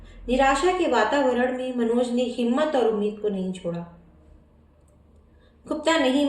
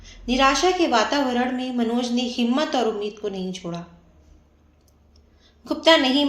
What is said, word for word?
निराशा के वातावरण में मनोज ने हिम्मत और उम्मीद को नहीं छोड़ा। गुप्ता नहीं